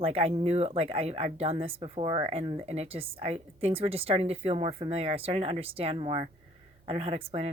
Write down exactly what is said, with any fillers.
like I knew, like I, I've done this before, and, and it just, I, things were just starting to feel more familiar. I was starting to understand more. I don't know how to explain it.